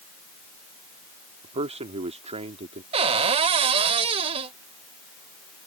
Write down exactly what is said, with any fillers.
A person who is trained to con-